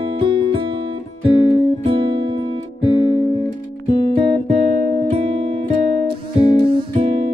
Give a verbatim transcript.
(no speech)